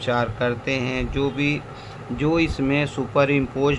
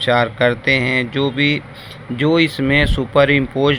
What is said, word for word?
उपचार करते हैं। जो भी जो इसमें सुपर इम्पोज